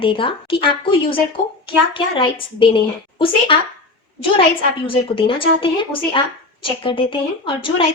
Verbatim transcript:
देगा कि आपको यूजर को क्या क्या राइट्स देने हैं। उसे आप जो राइट्स आप यूजर को देना चाहते हैं उसे आप चेक कर देते हैं और जो राइट्स